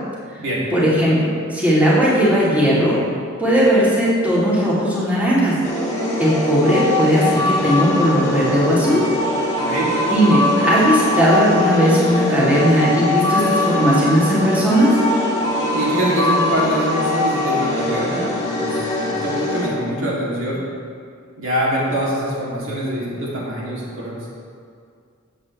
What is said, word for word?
Bien. Por ejemplo, si el agua lleva hierro, puede verse tonos rojos o naranjas. El cobre puede hacer que tenga un color verde o azul. Ok. Dime, ¿has visitado alguna vez una caverna y visto estas formaciones en personas? Y fíjate que hace un par de años fuimos a una caverna, pues, que me llamó mucho la atención, ya ver todas esas formaciones de distintos tamaños y colores.